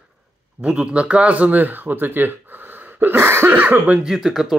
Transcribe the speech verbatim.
будут наказаны вот эти бандиты, которые